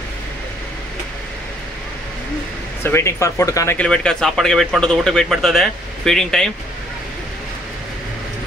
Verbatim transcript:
So waiting for food, ಖಾನಕ್ಕೆ wait, ಸಾಪಾಡಿಗೆ wait ಮಾಡೋದು, ಊಟಕ್ಕೆ wait ಮಾಡ್ತಾ ಇದೆ. Feeding time